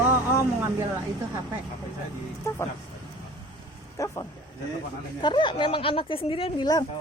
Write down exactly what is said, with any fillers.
Oh, oh mau ngambil itu H P. H P saya di telepon. Telepon. Karena memang anaknya sendiri yang bilang.